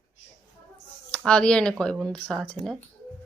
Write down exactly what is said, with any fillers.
Al yerine koy bunu da saatini.